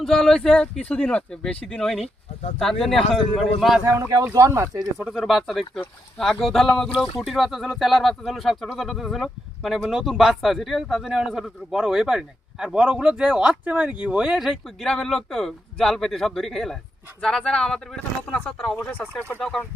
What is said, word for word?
জল হয়েছে কিছুদিন হচ্ছে, বেশি দিন হয়নি, তার জন্য মাছ এখনো কেবল জন্মাচ্ছে। এই যে ছোট ছোট বাচ্চা দেখতো, আগেও ধরলাম ওগুলো ফুটির বাচ্চা ছিল, তেলার বাচ্চা ছিল, সব ছোট ছোট ছিল, মানে নতুন বাচ্চা আছে, ঠিক আছে, তার জন্য এখনো ছোট ছোট বড় হয়ে পারি না। আর বড়গুলো যে হচ্ছে মানে কি হয়ে সেই গ্রামের লোক তো জাল পেতে সব ধরে খেয়ে লাগে। যারা যারা আমাদের ভিডিওতে নতুন আছে তারা অবশ্যই সাবস্ক্রাইব করে দাও, কারণ